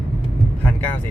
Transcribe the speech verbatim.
พันเก้าสิ